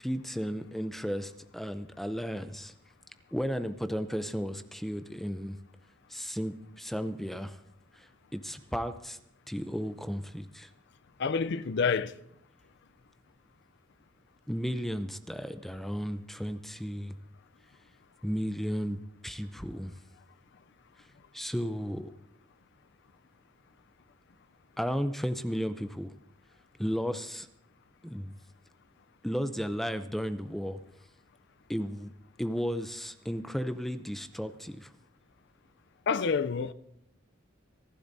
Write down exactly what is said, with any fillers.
competing interest and alliance. When an important person was killed in Zambia, it sparked the whole conflict. How many people died? Millions died, around twenty million people. So, around twenty million people lost lost their life during the war. It, it was incredibly destructive. That's terrible.